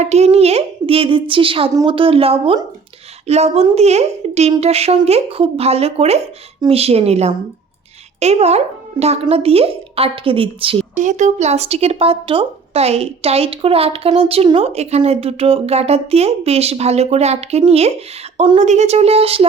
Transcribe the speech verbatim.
কাটিয়ে নিয়ে দিয়ে দিচ্ছি স্বাদ মতো লবণ। লবণ দিয়ে ডিমটার সঙ্গে খুব ভালো করে মিশিয়ে নিলাম। এবার ঢাকনা দিয়ে আটকে দিচ্ছি। যেহেতু প্লাস্টিকের পাত্র তাই টাইট করে আটকানোর জন্য এখানে দুটো গার্ডার দিয়ে বেশ ভালো করে আটকে নিয়ে অন্যদিকে চলে আসলাম।